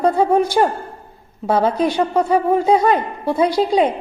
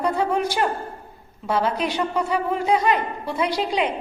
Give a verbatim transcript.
কথা বলছো? বাবাকে এসব কথা বলতে হয়? কোথায় শিখলে?